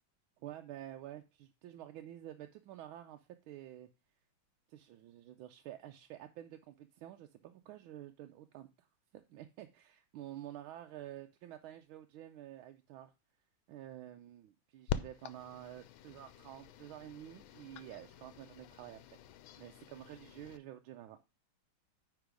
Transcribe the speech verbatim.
Ouais, ben ouais. Puis, tu sais, je m'organise. Ben, tout mon horaire, en fait, est. Tu sais, je, je- je veux dire, je fais, je fais à peine de compétition. Je sais pas pourquoi je donne autant de temps, en fait, mais mon, mon horaire, euh, tous les matins, je vais au gym euh, à huit heures. Euh, puis j'y vais pendant euh, deux heures trente, deux heures trente, puis euh, je commence ma journée de travail après. Mais c'est comme religieux, je vais au gym avant.